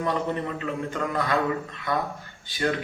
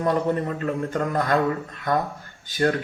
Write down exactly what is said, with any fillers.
मला कोणी म्हटलं मित्रांनो हा हा शेअर